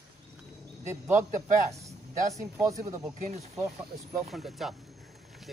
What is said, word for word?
They block the pass. That's impossible. The volcano explode from, explode from the top.